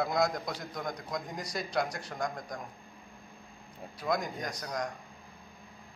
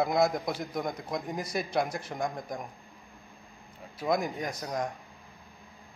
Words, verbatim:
nga deposit do na te kon initiate transaction na metang chuan in ia sanga